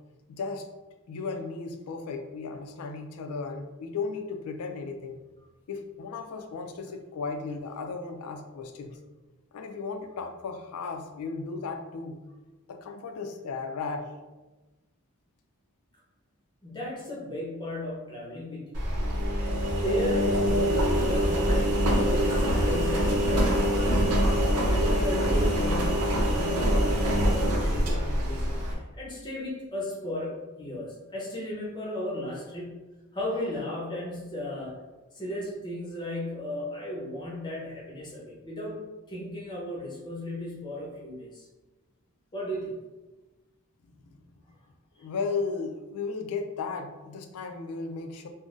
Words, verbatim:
Just you and me is perfect. We understand each other and we don't need to pretend anything. If one of us wants to sit quietly, the other won't ask questions. And if you want to talk for hours, we will do that too. The comfort is there, rare. That's a big part of traveling with you. There is no lecture, only silence and shared memories. People who know us well remember memories and stay with us for years. I still remember our last trip, how we laughed and uh, silly things like, uh, I want that happiness again, without thinking about responsibilities for a few days. What do you think? Well, we will get that. This time we will make sure